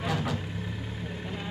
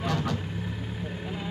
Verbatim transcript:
(no speech)